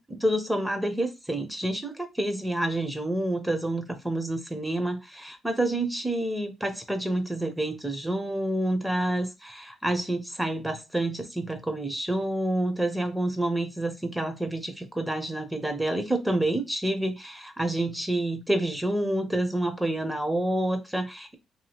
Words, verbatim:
Tudo somado é recente. A gente nunca fez viagem juntas ou nunca fomos no cinema, mas a gente participa de muitos eventos juntas, a gente sai bastante, assim, para comer juntas, em alguns momentos, assim, que ela teve dificuldade na vida dela e que eu também tive, a gente teve juntas, uma apoiando a outra.